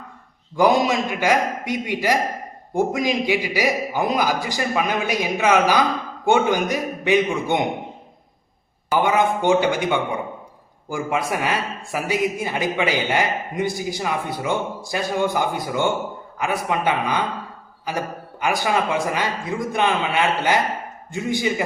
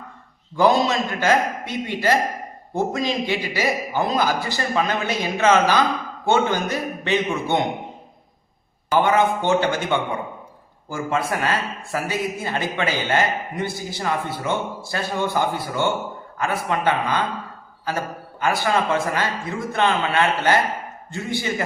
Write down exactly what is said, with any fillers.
கவர்மெண்ட்ட பிபிட்ட opinion கேட்டுட்டு அவங்க objection பண்ணவில்லை என்றால் தான் கோர்ட் வந்து பெயில் கொடுக்கும். பவர் ஆஃப் கோர்ட்டை பற்றி பார்க்க போகிறோம். ஒரு பர்சனை சந்தேகத்தின் அடிப்படையில் இன்வெஸ்டிகேஷன் ஆஃபீஸரோ ஸ்டேஷன் ஹவுஸ் ஆஃபீஸரோ அரெஸ்ட் பண்ணிட்டாங்கன்னா அந்த அரெஸ்டான பர்சனை இருபத்தி நாலு மணி நேரத்தில் ஜுடிஷியல்